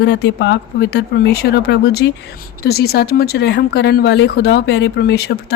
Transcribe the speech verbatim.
ਅਤੇ ਪਾਕ ਪਵਿੱਤਰ ਪਰਮੇਸ਼ਰ ਪ੍ਰਭੂ ਜੀ, ਤੁਸੀਂ ਸੱਚਮੁੱਚ ਰਹਿਮ ਕਰਨ ਵਾਲੇ ਖੁਦਾ ਪਿਆਰੇ ਪਰਮੇਸ਼ਰ